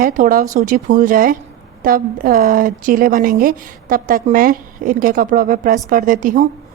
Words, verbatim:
थोड़ा सूजी फूल जाए तब चीले बनेंगे, तब तक मैं इनके कपड़ों पे प्रेस कर देती हूँ।